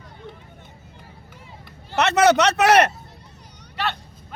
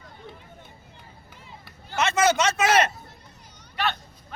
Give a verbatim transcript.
pass ಮಾಡು pass ಮಾಡು